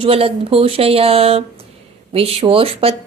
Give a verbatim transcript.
ज्वलद्भूषया विश्वोष्पत्ति